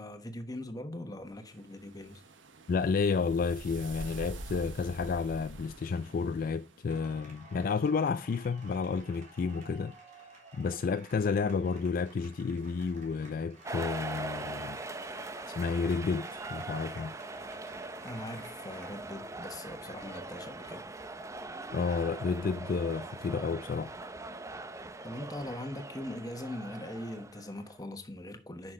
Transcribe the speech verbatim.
آه، فيديو جيمز برضه ولا مالكش في الفيديو جيمز؟ لا ليا والله فيها، يعني لعبت كذا حاجة على بلاي ستيشن فور. لعبت آه، يعني على طول بلعب فيفا، بلعب التيمت تيم وكده. بس لعبت كذا لعبة برضو، لعبت جي تي اي في، ولعبت آه، اسمها ايه، ريد ديد، مش عارفها. انا عارف ريد ديد بس بصراحه ما لعبتهاش قبل كده. اه ريد ديد خطيرة أوي بصراحة. طب انت لو عندك يوم اجازه من غير اي التزامات خالص، من غير كليه،